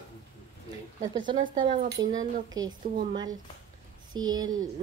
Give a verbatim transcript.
Sí. Las personas estaban opinando que estuvo mal. Si él